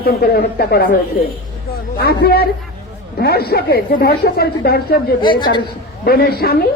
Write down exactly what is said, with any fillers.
করে হত্যা করা হয়েছে। আফিয়ার ধর্ষকের যে ধর্ষক করেছে ধর্ষক যে তার বোনের স্বামী